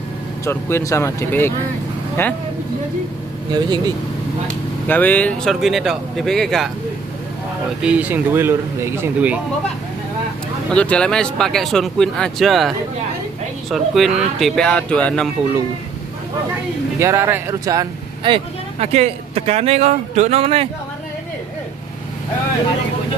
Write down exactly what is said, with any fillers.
Short Queen sama D P X. Hah? Gawe sing ndi? Gawe Short Queen tok, D P X gak? Oh, iki sing duwe lur, lha iki sing duwe. Untuk D L M S pakai Short Queen aja. Short Queen D P A dua enam nol. Iki arek rujakan. Eh, age tegane kok, ndukno meneh.